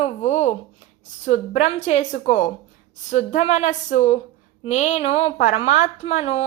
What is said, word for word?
నువ్వు శుభ్రం చేసుకో. శుద్ధ మనస్సు నేను పరమాత్మను